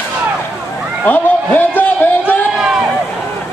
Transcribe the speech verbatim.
All right, hands up, hands up.